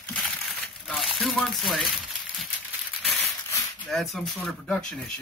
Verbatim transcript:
about two months late. They had some sort of production issue.